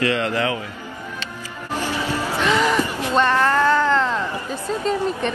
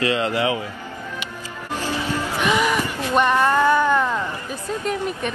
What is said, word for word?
Yeah, that way. Wow, this is giving me good